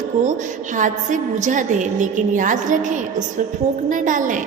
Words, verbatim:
को हाथ से बुझा दें, लेकिन याद रखें उस पर फूंक न डालें।